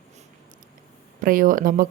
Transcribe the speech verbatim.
പ്രയോ നമുക്ക്